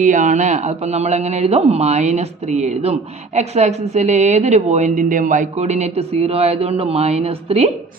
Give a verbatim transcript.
ആണ്. അപ്പം നമ്മൾ എങ്ങനെ എഴുതും? മൈനസ് ത്രീ എഴുതും. എക്സ് ആക്സിസിലെ ഏതൊരു പോയിൻറ്റിൻ്റെയും വൈ കോർഡിനേറ്റ് സീറോ ആയതുകൊണ്ട് മൈനസ് ത്രീ